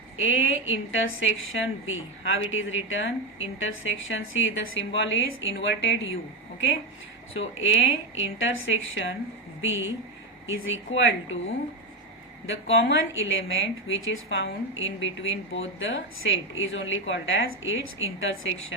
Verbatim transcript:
A intersection B. How it is written? Intersection, see the symbol is inverted U. Okay. So A intersection B is equal to the common element which is found in between both the set is only called as its intersection.